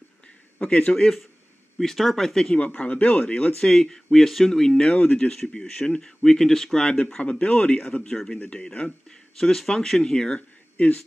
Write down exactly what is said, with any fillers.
Okay, so if we start by thinking about probability, let's say we assume that we know the distribution, we can describe the probability of observing the data. So this function here is